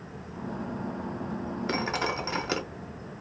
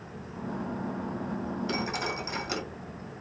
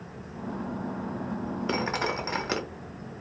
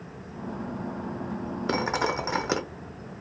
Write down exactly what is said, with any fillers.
(no speech)